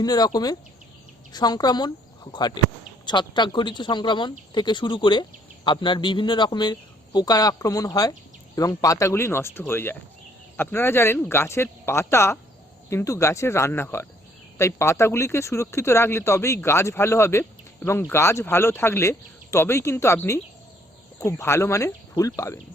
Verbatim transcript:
বিভিন্ন রকমের সংক্রমণ ঘটে। ছত্রাকঘটিত সংক্রমণ থেকে শুরু করে আপনার বিভিন্ন রকমের পোকার আক্রমণ হয় এবং পাতাগুলি নষ্ট হয়ে যায়। আপনারা জানেন গাছের পাতা কিন্তু গাছের রান্নাঘর, তাই পাতাগুলিকে সুরক্ষিত রাখলে তবেই গাছ ভালো হবে এবং গাছ ভালো থাকলে তবেই কিন্তু আপনি খুব ভালো মানের ফুল পাবেন।